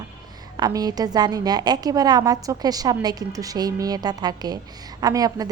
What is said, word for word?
আমি এটা জানি না, একেবারে আমার চোখের সামনে কিন্তু সেই মেয়েটা থাকে। আমি আপনাদের